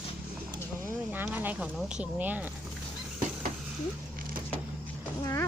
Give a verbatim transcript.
น้ำอะไรของน้องขิงเนี่ยน้ำ